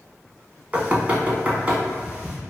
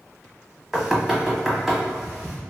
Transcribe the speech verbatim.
(no speech)